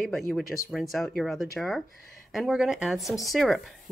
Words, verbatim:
but you would just rinse out your other jar. And we're going to add some syrup.